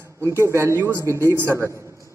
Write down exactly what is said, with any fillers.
उनके values beliefs अलग हैं।